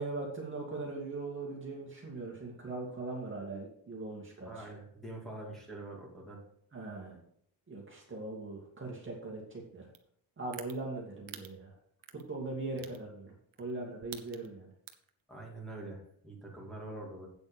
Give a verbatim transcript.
baktığımda o kadar özgür olabileceğini düşünmüyorum. Şimdi kral falan var hala. Yıl olmuş kaç. Aynen. Din falan işleri var orada da. Ha. Yok işte o bu. Karışacaklar edecekler. Abi Hollanda derim böyle ya. Futbolda bir yere kadar durum. Hollanda'da izlerim yani. Aynen öyle. İyi takımlar var orada da.